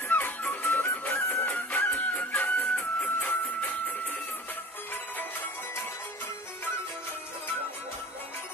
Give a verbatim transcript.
(no speech)